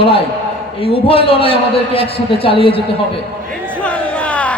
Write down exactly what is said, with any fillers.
লড়াই, এই উভয় লড়াই আমাদেরকে একসাথে চালিয়ে যেতে হবে।